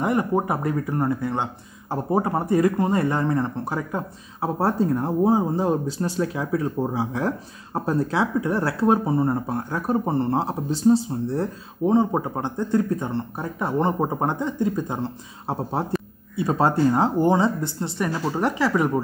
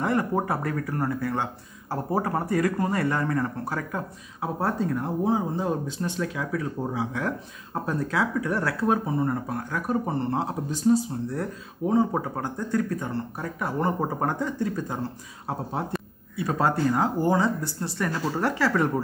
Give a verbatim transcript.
இல்லை போட்டு அப்படியே விட்டுருன்னு நினைப்பீங்களா? அப்போ போட்ட பணத்தை எடுக்கணும் தான் எல்லாருமே நினைப்போம், கரெக்டாக? அப்போ பார்த்தீங்கன்னா ஓனர் வந்து அவர் பிஸ்னஸில் கேபிட்டல் போடுறாங்க. அப்போ அந்த கேபிட்டலை ரெக்கவர் பண்ணணும்னு நினைப்பாங்க. ரெக்கவர் பண்ணணும்னா அப்போ பிஸ்னஸ் வந்து ஓனர் போட்ட பணத்தை திருப்பி தரணும், கரெக்டாக? ஓனர் போட்ட பணத்தை திருப்பி தரணும். அப்போ பார்த்தி இப்போ பார்த்தீங்கன்னா ஓனர் பிஸ்னஸில் என்ன போட்டிருக்கார்? கேபிட்டல் போட்டு